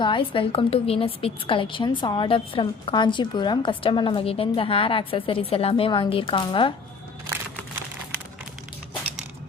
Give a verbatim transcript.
Guys, welcome to Venus Bits Collections. Order from Kanchipuram. Customer நம்ம கிட்ட இந்த hair accessories எல்லாமே வாங்கி இருக்காங்க.